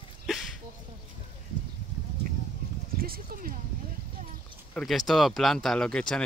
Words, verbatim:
¿Qué se come? Porque es todo planta lo que echan.